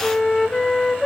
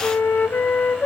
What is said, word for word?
(no speech)